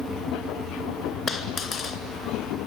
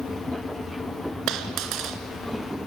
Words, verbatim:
(no speech)